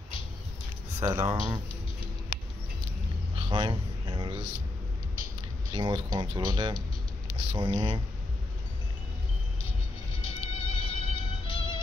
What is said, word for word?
سلام، خواهیم امروز ریموت کنترل سونی